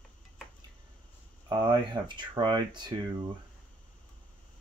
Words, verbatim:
I have tried to